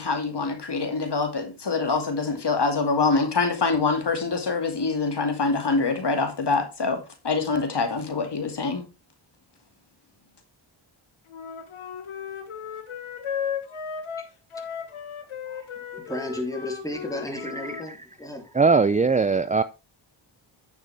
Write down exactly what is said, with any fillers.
how you want to create it and develop it so that it also doesn't feel as overwhelming. Trying to find one person to serve is easier than trying to find a hundred right off the bat. So I just wanted to tag on to what he was saying. Branch, are you able to speak about anything and everything? Go ahead. Oh, yeah. Uh